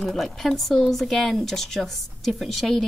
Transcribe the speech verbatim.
with like pencils again, just just different shading.